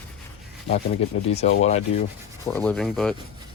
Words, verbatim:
Not going to get into detail what I do for a living, but